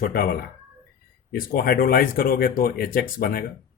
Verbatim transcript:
छोटा वाला, इसको हाइड्रोलाइज करोगे तो एच एक्स बनेगा।